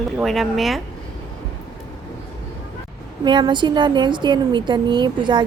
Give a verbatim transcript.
ꯂꯣꯏꯔꯝꯃꯦ ꯃꯌꯥꯝ ꯑꯁꯤꯅ ꯅꯦꯛꯁ ꯗꯦ ꯅꯨꯃꯤꯠꯇꯅꯤ ꯄꯨꯖꯥ